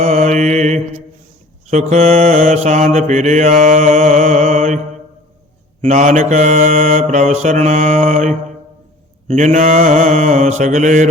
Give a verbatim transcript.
ਸੁਖ ਸਾਂਦ ਫਿਰਿਆਇ ਨਾਨਕ ਪ੍ਰਭ ਸਰਣਾਇ ਜਿਨ ਸਗਲੇ